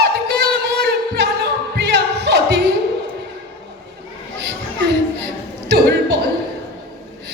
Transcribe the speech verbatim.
আমার প্রাণ প্রিয়া সতী, তোর বল